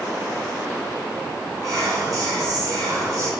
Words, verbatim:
Have to step out.